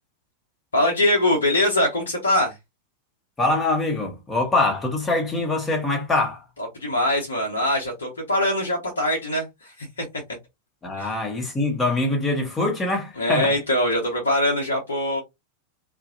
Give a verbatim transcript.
Fala, Diego, beleza? Como que você tá? Fala, meu amigo. Opa, tudo certinho e você, como é que tá? Top demais, mano. Ah, já tô preparando já pra tarde, né? Ah, aí sim, domingo, dia de fute, né? É, então, já tô preparando já, pô.